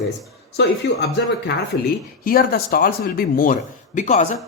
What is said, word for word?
Guys, so if you observe carefully, here the stalls will be more because